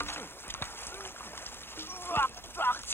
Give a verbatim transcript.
Fuck, fuck.